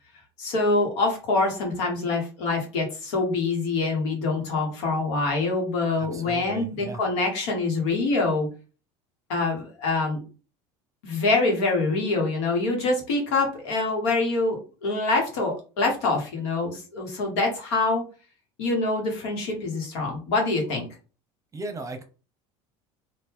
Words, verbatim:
So, of course, sometimes life life gets so busy and we don't talk for a while, but when Absolutely. the Yeah. connection is real, uh, um, very, very real, you know, you just pick up uh, where you left, o- left off, you know. So, so that's how you know the friendship is strong. What do you think? Yeah, no, I